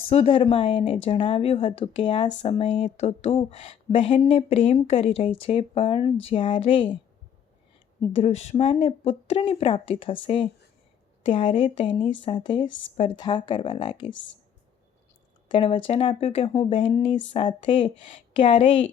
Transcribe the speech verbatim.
સુધર્માએ એને જણાવ્યું હતું કે આ સમયે તો તું બહેનને પ્રેમ કરી રહી છે, પણ જ્યારે દૃશ્માને પુત્રની પ્રાપ્તિ થશે ત્યારે તેની સાથે સ્પર્ધા કરવા લાગીશ. તેણે વચન આપ્યું કે હું બહેનની સાથે ક્યારેય